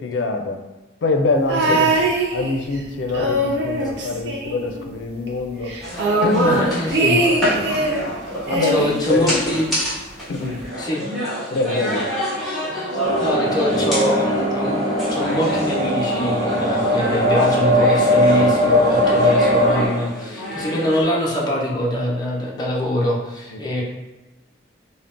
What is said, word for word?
Figata. Poi è bello anche l'amicizia, no? Continuare a fare, a scoprire il mondo. C'ho, c'ho molti... Sì. No, ho detto che c'ho, c'ho molti miei amici che piacciono questo, ministro, che si prendono l'anno sabbatico da, da, da lavoro e